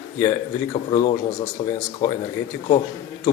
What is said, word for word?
je velika priložnost za slovensko energetiko. Tu